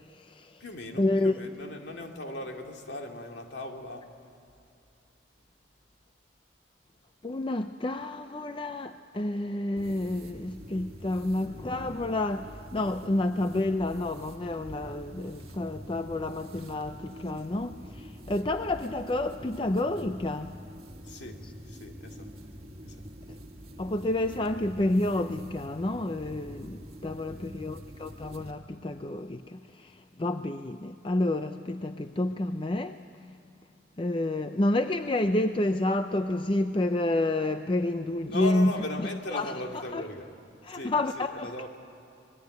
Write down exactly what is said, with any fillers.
Più o meno, più o meno. Non, è, non è un tavolare catastale, ma è una tavola. Una tavola, eh, aspetta, una tavola, no, una tabella, no, non è una tavola matematica, no? Eh, tavola pitago- pitagorica. Sì, sì, esatto, esatto. O poteva essere anche periodica, no? Eh, tavola periodica o tavola pitagorica. Va bene, allora aspetta che tocca a me. Eh, non è che mi hai detto esatto così per, eh, per indulgenza. No, no, no, veramente la tavola pitagorica. Sì, sì, la do.